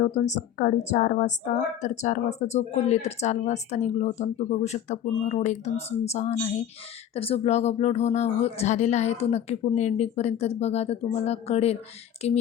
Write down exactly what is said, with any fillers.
होतो सकाळी चार वाजता तर चार वाजता झोप खुलली तर चार वाजता निघलो होतो. तू बघू शकता पूर्ण रोड एकदम सुनसान आहे. तर जो ब्लॉग अपलोड होणं हो झालेला आहे तो नक्की पूर्ण एंडिंगपर्यंत बघा तर तुम्हाला कळेल की मी